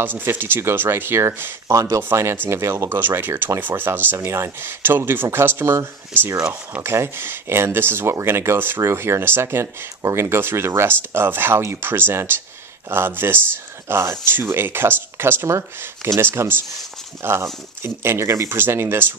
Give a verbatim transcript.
one thousand fifty-two goes right here. On-bill financing available goes right here, twenty-four thousand seventy-nine. Total due from customer, zero, okay? And this is what we're going to go through here in a second, where we're going to go through the rest of how you present uh, this uh, to a cust customer. Okay, and this comes, um, and you're going to be presenting this